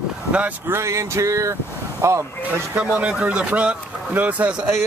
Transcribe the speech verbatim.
Nice gray interior. Um, as you come on in through the front, you notice it has A